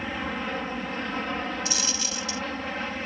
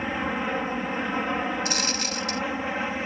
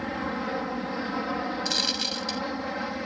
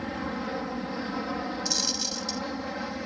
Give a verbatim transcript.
(no speech)